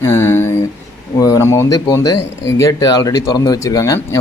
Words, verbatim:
நம்ம வந்து இப்போ வந்து கேட்டு ஆல்ரெடி திறந்து வச்சுருக்காங்க.